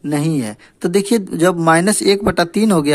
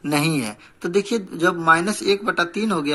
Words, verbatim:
नहीं है। तो देखिए जब माइनस एक बटा तीन हो गया